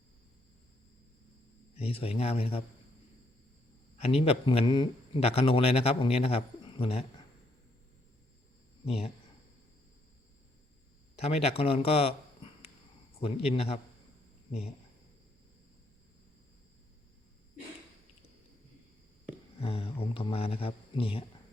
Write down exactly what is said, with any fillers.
อันนี้สวยงามเลยนะครับอันนี้แบบเหมือนดักขนูเลยนะครับตรงนี้นะครับดูนะนี่ถ้าไม่ดักขนูก็ขุนอินนะครับนี่อ่าองค์ต่อมานะครับนี่ฮะ